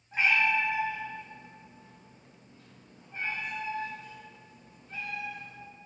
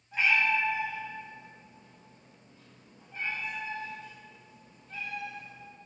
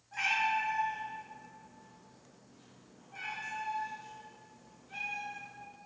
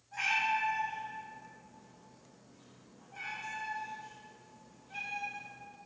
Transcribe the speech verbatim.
(no speech)